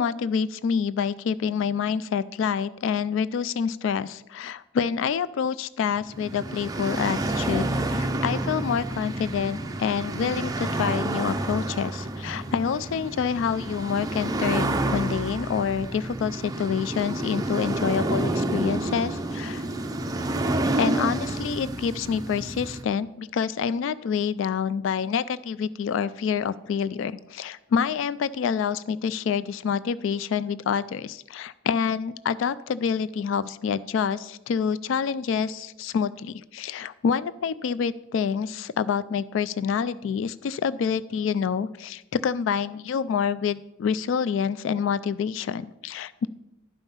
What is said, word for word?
Motivates me by keeping my mindset light and reducing stress. When I approach tasks with a playful attitude, I feel more confident and willing to try new approaches. I also enjoy how humor can turn mundane or difficult situations into enjoyable experiences. And honestly, it keeps me persistent because I'm not weighed down by negativity or fear of failure. My empathy allows me to share this motivation with others, and adaptability helps me adjust to challenges smoothly. One of my favorite things about my personality is this ability, you know, to combine humor with resilience and motivation.